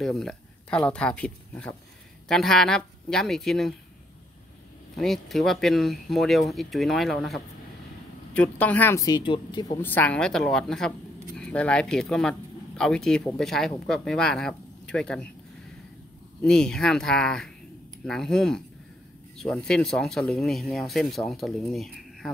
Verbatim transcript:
เดิมแหละถ้าเราทาผิดนะครับการทานะครับย้ำอีกทีนึงอันนี้ถือว่าเป็นโมเดลอีจุ๋ยน้อยเรานะครับจุดต้องห้ามสี่จุดที่ผมสั่งไว้ตลอดนะครับหลายๆเพจก็มาเอาวิธีผมไปใช้ผมก็ไม่ว่านะครับช่วยกันนี่ห้ามทาหนังหุ้มส่วนเส้นสองสลึงนี่แนวเส้นสองสลึงนี่